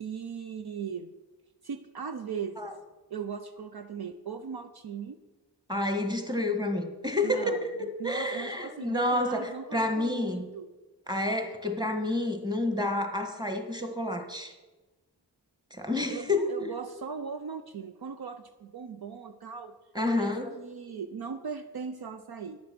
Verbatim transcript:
E se às vezes eu gosto de colocar também ovo maltine. Aí destruiu pra mim. Não, nossa, mas tipo assim, o Nossa, chocolate não pra combina mim, muito. ah, é, porque pra mim não dá açaí com chocolate, sabe? Eu, go- eu gosto só o ovo maltine. Quando coloca tipo bombom e tal, parece Aham. que não pertence ao açaí.